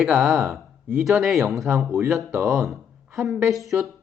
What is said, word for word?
제가 이전에 영상 올렸던 한배숏